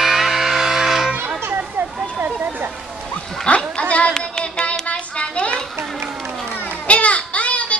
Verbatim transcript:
はい、お上手に歌いましたね。では前を向